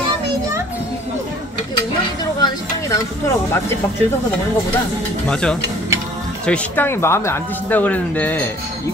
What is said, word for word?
운영이 들어가는 식당이 나는 좋더라고. 맛집 막 줄 서서 먹는 거보다. 맞아. 저희 식당이 마음에 안 드신다고 그랬는데